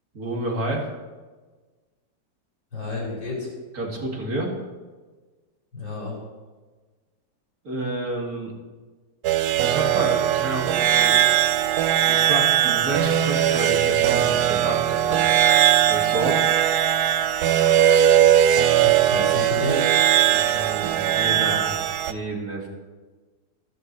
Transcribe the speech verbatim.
Wumme, hi, Hi, wie geht's? ganz gut und dir? Ja, Ähm, ich habe mal, keine Ahnung, ich sag, die Gesellschaft heutzutage ist ja schon ein bisschen abgefuckt. Denkst du auch? weiß ich nicht. Ähm, jeder, jeden